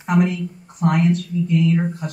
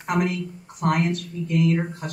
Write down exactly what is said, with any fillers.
how many clients we gained or customers